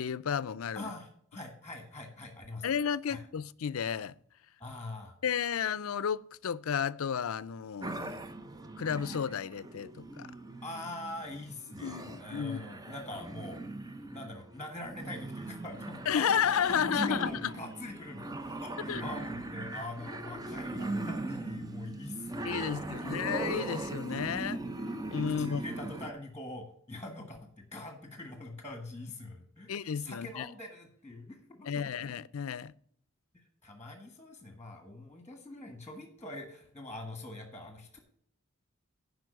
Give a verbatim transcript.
ていうバーボンがあるんです。ああ、はい、はい、はい、はい、ありますね。あれがはい。結構好きで、あで、あの、ロックとか、あとは、あの、クラブソーダ入れてとか。あ、ああ、いいっすね。ううん。ん。なんかもう、なんだろう、殴られたい時というか、こう、気がもうがっつりくるんで、あ、バーボンで、ああ、なんか赤いのダメだと、もういいっすね。いいですよね。いいですよね。う口に入れたん。途端にこう、やんのかなってガーンってくるあの感じいいっすよね。いいですよね。酒飲んでるっていう。ええ、ええ、えたまにそうですね。まあ思い出すぐらいにちょびっとは、でもあの、そう、やっぱりあの一